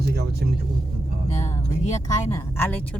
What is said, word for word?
Ich aber ziemlich unten. Ja, hier keiner. Alle schon